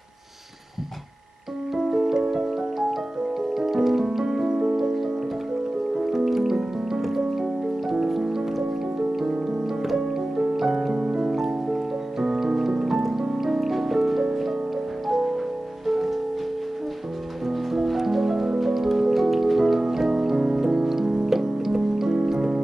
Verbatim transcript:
(no speech)